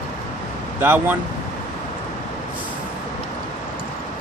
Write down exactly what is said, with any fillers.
That one